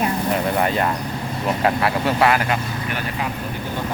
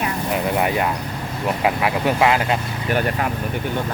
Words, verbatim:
หลายๆอย่างรวมกันมากับเฟื่องฟ้านะครับเดี๋ยวเราจะข้ามถนนขึ้นรถ